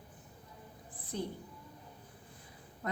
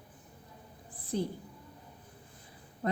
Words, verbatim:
C.